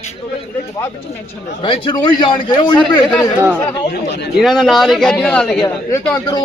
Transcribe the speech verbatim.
Pension ਉਹੀ ਜਾਣਗੇ ਉਹੀ ਭੇਜਦੇ ਨੇ। ਜਿਹਨਾਂ ਦਾ ਨਾਂ ਲਿਖਿਆ ਜਿਹਨਾਂ ਦਾ ਲਿਖਿਆ ਇਹ ਤਾਂ ਅੰਦਰ